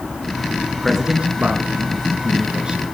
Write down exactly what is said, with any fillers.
President Biden Communications.